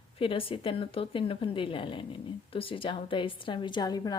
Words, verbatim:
ਫਿਰ ਅਸੀਂ ਤਿੰਨ ਤੋਂ ਤਿੰਨ ਫੰਦੇ ਲੈ ਲੈਣੇ ਨੇ। ਤੁਸੀਂ ਚਾਹੋ ਤਾਂ ਇਸ ਤਰ੍ਹਾਂ ਵੀ ਜਾਲੀ ਬਣਾ